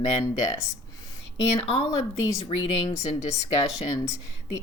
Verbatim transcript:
Mendes. In all of these readings and discussions, the